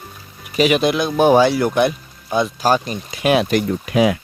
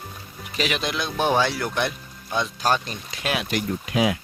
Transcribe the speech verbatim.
ખેંચો તો એટલે બહુ હાલ્યો કાલ આજ થાકીને ઠે થઈ ગયું ઠે